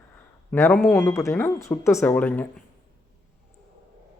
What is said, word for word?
நிறமும் வந்து பார்த்திங்கன்னா சுத்த செவலைங்க.